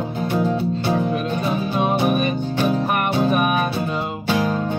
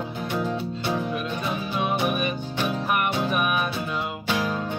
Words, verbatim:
Could have done all of this, but how was I to know?